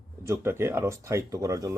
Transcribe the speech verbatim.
যোগটাকে আরও স্থায়িত্ব করার জন্য